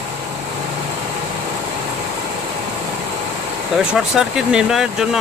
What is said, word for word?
তবে short circuit নির্ণয়ের জন্য